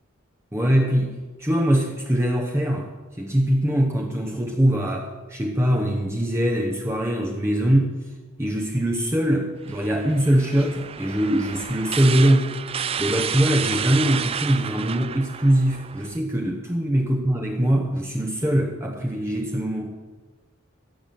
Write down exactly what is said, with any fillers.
Ouais, et puis, tu vois, moi, ce ce que j'adore faire, c'est typiquement quand on se retrouve à, je sais pas, on est une dizaine à une soirée dans une maison, et je suis le seul, genre il y a une seule chiotte, et je, je suis le seul dedans. Et bah, tu vois, j'ai vraiment l'impression de vivre un moment explosif. Je sais que de tous mes copains avec moi, je suis le seul à privilégier de ce moment.